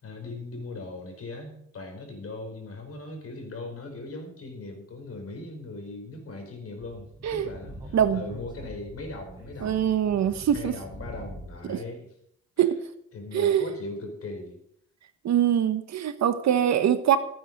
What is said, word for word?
à, đi đi mua đồ này kia á, toàn nói tiền đô nhưng mà không có nói kiểu tiền đô, nói kiểu giống chuyên nghiệp của người Mỹ, người nước ngoài chuyên nghiệp luôn, tức là ờ, Đồng mua cái này mấy đồng mấy đồng, ừm, hai đồng ba đồng đấy, em nghe khó chịu cực kỳ. ừm, ok, ý chắc